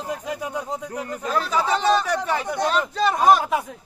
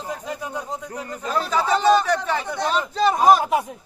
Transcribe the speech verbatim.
দাদার পথে